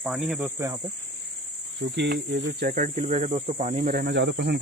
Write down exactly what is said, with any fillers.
पानी है दोस्तों यहाँ पे, क्योंकि ये जो चेकर्ड किलबेग है दोस्तों पानी में रहना ज़्यादा पसंद